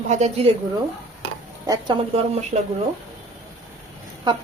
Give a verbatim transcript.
ভাজা জিরে গুঁড়ো, এক চামচ গরম মশলা গুঁড়ো,